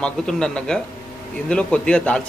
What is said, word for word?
మగ్గుతుండగా ఇందులో కొద్దిగా దాల్చిన